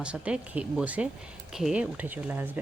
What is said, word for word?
আমার সাথে বসে খেয়ে উঠে চলে আসবে।